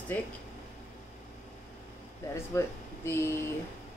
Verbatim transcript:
stick. That is what the